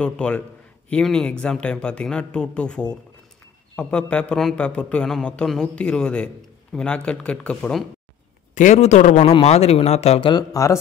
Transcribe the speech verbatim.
to twelve. Evening exam time பார்த்தீங்கன்னா two to four. அப்போ paper one paper two ஏன்னா மொத்தம் நூற்றி இருபது வினாக்கள் கேட்கப்படும். தேர்வு தொடர்பான மாதிரி வினாத்தாள்கள் அரசு